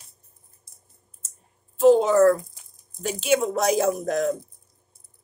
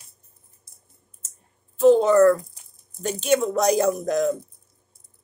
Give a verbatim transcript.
for the giveaway on the